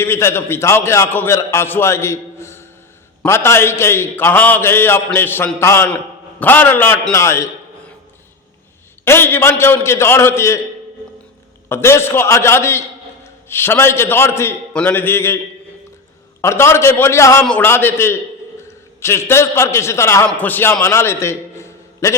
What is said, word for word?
बीता तो पिताओं के आंखों में आंसू आएगी। माता ही कही कहाँ गए अपने संतान, घर लौटना आए। यही जीवन के उनकी दौड़ होती है और देश को आज़ादी समय की दौड़ थी उन्होंने दी गई और दौड़ के बोलियां हम उड़ा देते, जिस देश पर किसी तरह हम खुशियां मना लेते।